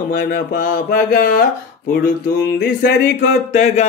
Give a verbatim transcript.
మన పాపగా పుడుతుంది సరికొత్తగా.